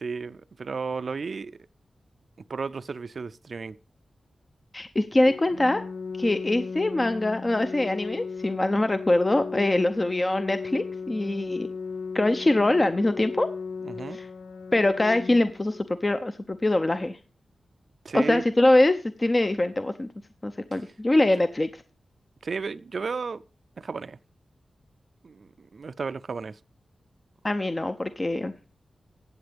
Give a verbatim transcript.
Sí, pero lo vi por otro servicio de streaming. Es que de cuenta que ese manga, no, ese anime, si mal no me recuerdo, eh, lo subió Netflix y Crunchyroll al mismo tiempo, Ujú. pero cada quien le puso su propio, su propio doblaje. O sea, Sí, si tú lo ves, tiene diferente voz, entonces no sé cuál es. Yo vi la de Netflix. sí, ve- yo veo en japonés. Me gusta verlo en japonés. A mí no, porque